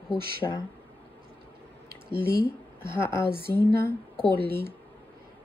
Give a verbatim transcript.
Rushá, Li Haazina Coli,